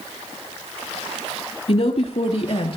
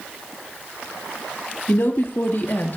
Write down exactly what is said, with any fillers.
You know, before the end,